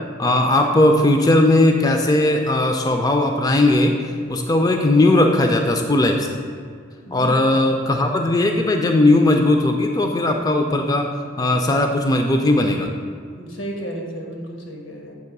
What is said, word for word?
अ, आप फ्यूचर में कैसे अ, स्वभाव अपनाएंगे, उसका वो एक नींव रखा जाता है स्कूल लाइफ से। और अ, कहावत भी है कि भाई जब नींव मजबूत होगी तो फिर आपका ऊपर का अ, सारा कुछ मजबूत ही बनेगा।